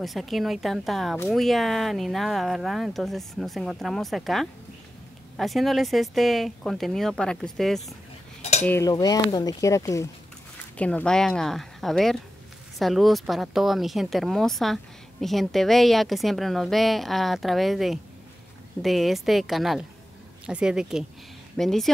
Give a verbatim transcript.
Pues aquí no hay tanta bulla ni nada, ¿verdad? Entonces nos encontramos acá haciéndoles este contenido para que ustedes eh, lo vean donde quiera que, que nos vayan a, a ver. Saludos para toda mi gente hermosa, mi gente bella que siempre nos ve a través de, de este canal. Así es de que bendiciones.